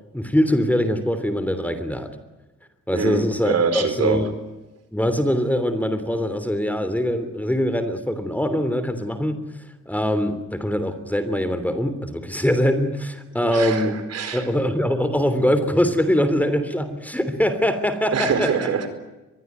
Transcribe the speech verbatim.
ein viel zu gefährlicher Sport für jemanden, der drei Kinder hat. Weißt du, das ist halt, ja, das so, weißt du, das, und meine Frau sagt auch so, ja, Segel, Segelrennen ist vollkommen in Ordnung, ne, kannst du machen. Ähm, da kommt halt auch selten mal jemand bei um, also wirklich sehr selten. Ähm, auch, auch auf dem Golfkurs, wenn die Leute selten schlafen.